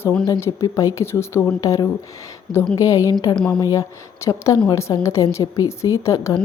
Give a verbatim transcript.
Sound అని చెప్పి పైకి చూస్తూ ఉంటారు. దొంగే అయ్యింటాడు మామయ్య, చెప్తాను వాడి సంగతి అని చెప్పి సీత గన్